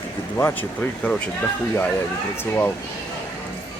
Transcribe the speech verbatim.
Два чи три, коротше, дохуя я відпрацював